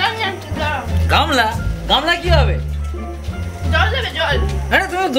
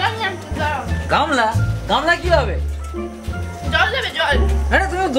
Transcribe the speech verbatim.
গামলা গামলা কি হবে? জল দেবে জল। আরে তুমি